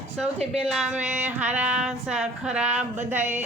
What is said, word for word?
સૌથી પહેલાં અમે સારા ખરાબ બધાએ